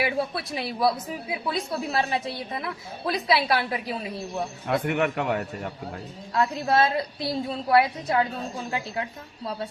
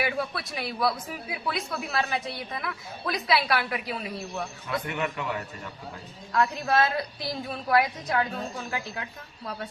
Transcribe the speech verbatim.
हुआ कुछ नहीं हुआ, उसमें फिर पुलिस को भी मारना चाहिए था ना, पुलिस का एनकाउंटर क्यों नहीं हुआ? आखिरी बार कब आए थे आपके भाई? आखिरी बार तीन जून को आए थे, चार जून को उनका टिकट था वापस